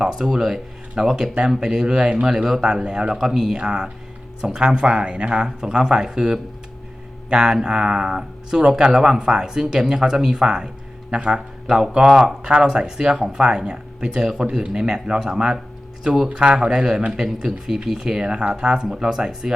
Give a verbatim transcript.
ต่อสู้เลยเราก็เก็บแต้มไปเรื่อยๆเมื่อเลเวลตันแล้วแล้วก็มีอ่าสงครามฝ่ายนะคะสงครามฝ่ายคือการอ่าสู้รบกันระหว่างฝ่ายซึ่งเกมเนี่ยเขาจะมีฝ่ายนะคะเราก็ถ้าเราใส่เสื้อของฝ่ายเนี่ยไปเจอคนอื่นในแมปเราสามารถสู้ฆ่าเขาได้เลยมันเป็นกึ่งฟรี พี เค นะคะถ้าสมมติเราใส่เสื้อ